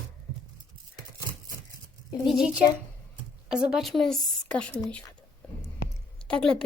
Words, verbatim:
Widzicie? A zobaczmy zgaszony światło. Tak lepiej.